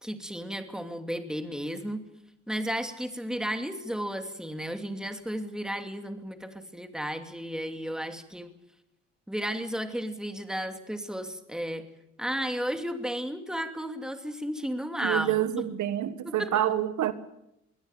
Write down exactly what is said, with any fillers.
que tinha como bebê mesmo. Mas eu acho que isso viralizou, assim, né? Hoje em dia as coisas viralizam com muita facilidade, e aí eu acho que viralizou aqueles vídeos das pessoas. É, Ai, hoje o Bento acordou se sentindo Meu mal. Deus, o Bento foi pra UPA.